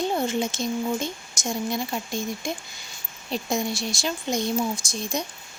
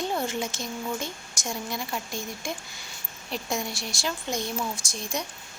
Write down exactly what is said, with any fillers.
ഉരുളക്കിഴങ്ങും കൂടി ചെറുങ്ങനെ കട്ട് ചെയ്തിട്ട് ഇട്ടതിന് ശേഷം ഫ്ലെയിം ഓഫ് ചെയ്ത്